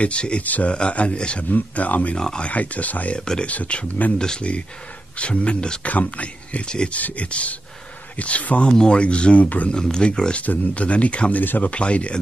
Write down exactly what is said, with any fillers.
it's it's a, and it's a. I mean, I, I hate to say it, but it's a tremendously, tremendous company. It's it's it's it's far more exuberant and vigorous than than any company that's ever played it.